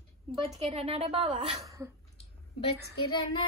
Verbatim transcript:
बच के रहना रे बाबा, बच के रहना